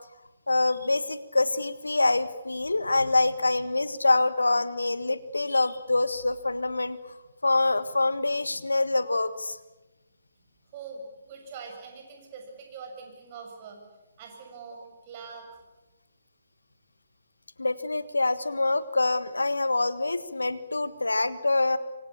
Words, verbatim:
uh, basic Kasifi, I feel I like I missed out on a little of those fundament fo- foundational works. Oh, good choice. Anything specific you are thinking of? Uh, Asimov, Clark? Definitely, Achimok. Um, I have always meant to track the